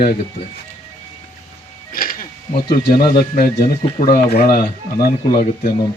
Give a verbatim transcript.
ಆಗುತ್ತೆ ಮತ್ತು ಜನದಟ್ಟಣೆ ಜನಕ್ಕೂ ಕೂಡ ಬಹಳ ಅನಾನುಕೂಲ ಆಗುತ್ತೆ ಅನ್ನೋ